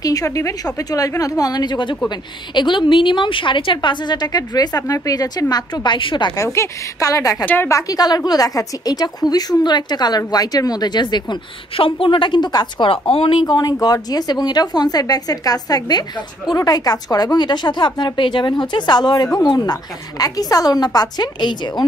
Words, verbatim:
Screenshot দিবেন, শপে চলে আসবেন অথবা অনলাইনে যোগাযোগ করবেন। এগুলো মিনিমাম সাড়ে চার পাঁচ হাজার টাকার ড্রেস আপনারা পেয়ে যাচ্ছেন মাত্র বাইশশো টাকায়। ওকে, কালার দেখাচ্ছি, আর বাকি কালারগুলো দেখাচ্ছি। এটা খুবই সুন্দর একটা কালার, হোয়াইটের মধ্যে, জাস্ট দেখুন সম্পূর্ণটা কিন্তু কাজ করা, অনেক অনেক গর্জিয়াস, এবং এটাও ফ্রন্ট সাইড ব্যাক সাইড কাজ থাকবে, পুরোটাই কাজ করা, এবং এটার সাথে আপনারা পেয়ে যাবেন হচ্ছে সালোয়ার এবং ওড়না, একই সালোয়ার ওড়না পাচ্ছেন। এই যে